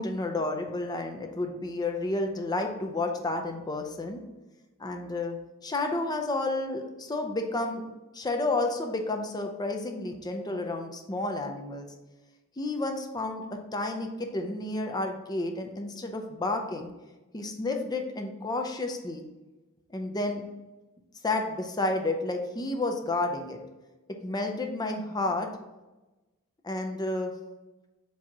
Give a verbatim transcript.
and adorable, and it would be a real delight to watch that in person. And uh, shadow has also become shadow also becomes surprisingly gentle around small animals. He once found a tiny kitten near our gate, and instead of barking, he sniffed it and cautiously and then sat beside it like he was guarding it. It melted my heart, and uh,